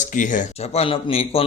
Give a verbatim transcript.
की है। जापान अपनी